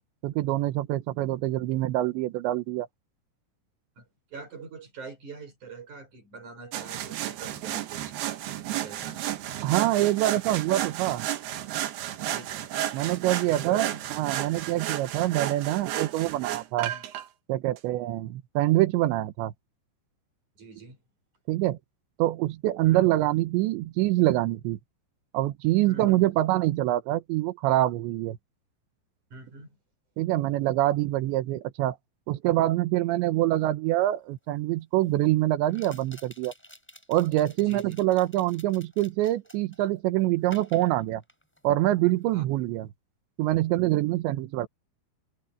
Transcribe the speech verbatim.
क्योंकि दोनों सफेद सफेद होते, जल्दी में डाल दिए तो डाल दिया। क्या कभी कुछ ट्राई किया है इस तरह का कि बनाना चाहे कुछ बन जाए कुछ ऐसा? हाँ एक बार ऐसा हुआ तो था। मैंने क्या किया था, हाँ मैंने क्या किया था, मैंने ना एक वो बनाया था, क्या कहते हैं, सैंडविच बनाया था। जी जी। ठीक है। तो उसके अंदर लगानी थी, चीज लगानी थी। अब चीज का हम्म मुझे पता नहीं चला था कि वो खराब हो गई है। हम्म हम्म। ठीक है, मैंने लगा दी बढ़िया से। अच्छा, उसके बाद में फिर मैंने वो लगा दिया, सैंडविच को ग्रिल में लगा दिया, बंद कर दिया। और जैसे ही जी मैंने जी। उसको लगा के ऑन किया, मुश्किल से तीस चालीस सेकंड बीते होंगे, फोन आ गया। और मैं बिल्कुल हाँ। भूल गया कि मैंने इसके अंदर ग्रिल में सैंडविच लगा।